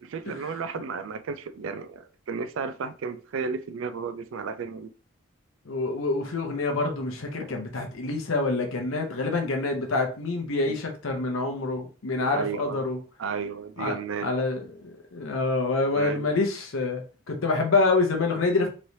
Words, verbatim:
الفكرة إن هو الواحد ما, ما كانش يعني، كان نفسي أعرف الواحد كان متخيل إيه في دماغه وهو بيسمع الأغاني دي. و- و- وفي اغنيه برضو مش فاكر كانت بتاعت اليسا ولا جنات، غالبا جنات، بتاعت مين بيعيش اكتر من عمره، مين عارف أيوه قدره. أيوه دي ع- جنات. على آه، و- و- أيوه. ماليش. كنت بحبها قوي زمان الاغنيه دي.